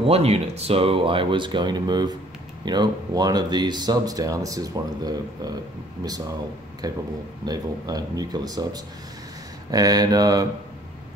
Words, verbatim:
one unit. So I was going to move, you know, one of these subs down. This is one of the uh, missile capable naval uh, nuclear subs. And uh,